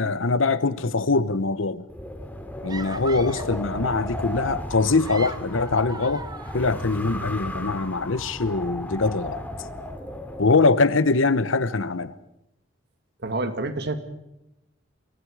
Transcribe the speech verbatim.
انا بقى كنت فخور بالموضوع ده، ان هو وسط المعمعه دي كلها قذيفه واحده جت عليه غلط، طلع تاني يوم قال يا جماعه معلش ودي جت غلط، وهو لو كان قادر يعمل حاجه كان عملها. طب هقول طب انت شايف